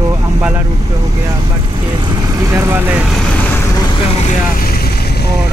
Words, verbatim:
तो अम्बाला रूट पे हो गया, बट के इधर वाले रूट पे हो गया, और